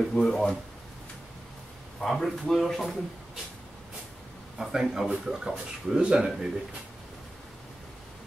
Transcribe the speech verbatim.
Glue it on. Fabric glue or something? I think I would put a couple of screws in it maybe.